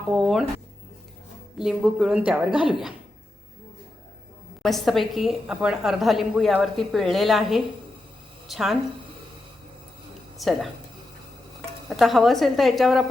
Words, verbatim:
आपण लिंबू पिळून त्यावर घालूया. मस्तपैकी आपण अर्धा लिंबू यावरती पिळलेला आहे. छान. चला आता हवं असेल तर याच्यावर आपण